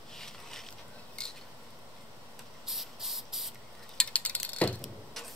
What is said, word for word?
(no speech)